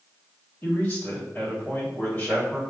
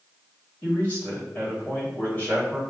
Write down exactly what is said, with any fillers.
He reached it at a point where the chaparral